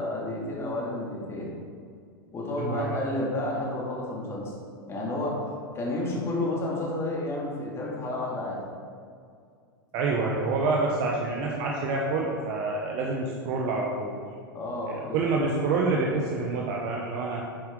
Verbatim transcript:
دقيقتين او اقل من دقيقتين، وتقعد معاه تقلب بقى لحد ما تخلص المسلسل. يعني هو كان يمشي كله مثلا المسلسل ده يعمل في يتعمل في حلقه واحده عادي. ايوه ايوه، هو بقى بس عشان الناس ما عادش ليها خلق فلازم يسكرول على طول. اه كل ما بالظبط. بيسكرول بيحس بالمتعه، فاهم؟ اللي هو انا